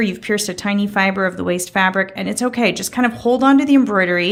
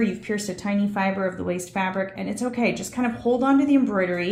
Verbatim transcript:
You've pierced a tiny fiber of the waist fabric, and it's okay. Just kind of hold on to the embroidery